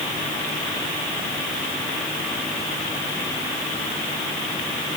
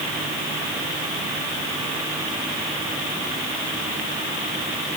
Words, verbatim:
(no speech)